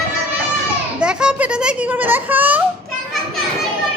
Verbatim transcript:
দেখাও পেটে যায় কি করবে দেখাও।